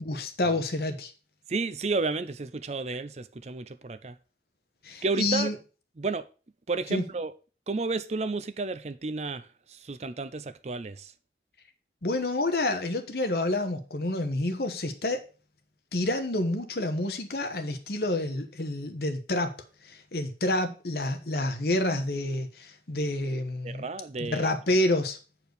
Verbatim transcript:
Gustavo Cerati. Sí, sí, obviamente, se ha escuchado de él, se escucha mucho por acá. Que Y ahorita, bueno, por sí, ejemplo, ¿cómo ves tú la música de Argentina, sus cantantes actuales? bueno, ahora el otro día lo hablábamos con uno de mis hijos, se está tirando mucho la música al estilo del, el- del trap. El trap, la- las guerras de, de, ¿De, ra- mm, de de raperos.